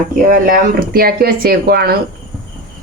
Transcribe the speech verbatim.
എല്ലാം വൃത്തിയാക്കി വെച്ചേക്കുവാണ്.